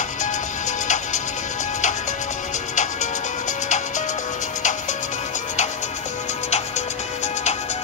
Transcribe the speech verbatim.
(no speech)